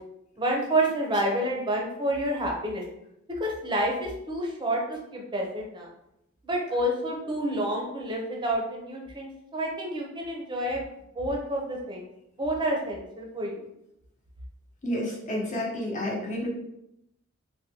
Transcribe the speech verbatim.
one for survival and one for your happiness. Because life is too short to skip desert now, but also too long to live without the nutrients. So I think you can enjoy both of the things. Both are essential for you. Yes, exactly. I agree with